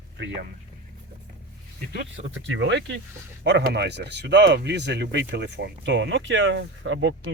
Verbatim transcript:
приємно. І тут отакий великий органайзер. Сюди влізе будь-який телефон. То Nokia або